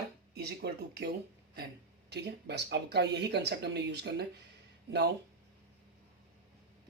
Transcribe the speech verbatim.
Is equal to Q N, ठीक है। बस अब का यही कंसेप्ट हमने यूज करना है। नाउ